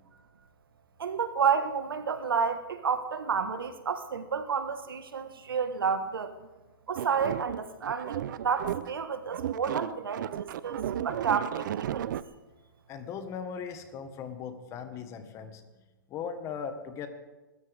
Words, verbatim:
In the quiet moment of life, it often memories of simple conversations, shared laughter, or silent understanding that stay with us more than grand gestures or dramatic events. And those memories come from both families and friends, woven uh, together